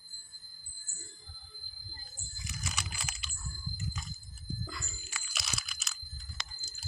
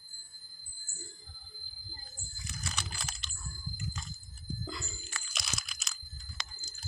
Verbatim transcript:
(no speech)